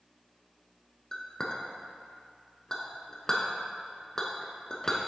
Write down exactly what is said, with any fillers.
(no speech)